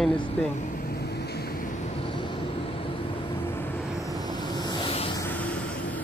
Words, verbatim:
This thing.